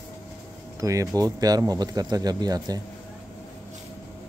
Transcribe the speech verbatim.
तो ये बहुत प्यार मोहब्बत करता जब भी आते हैं।